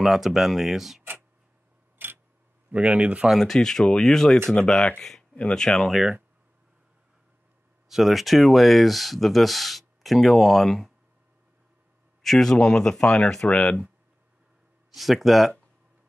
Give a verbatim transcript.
not to bend these. We're going to need to find the teach tool. Usually it's in the back in the channel here. So there's two ways that this can go on. Choose the one with the finer thread. Stick that